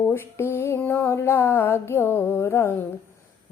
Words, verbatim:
પુષ્ટિનો લાગ્યો રંગ,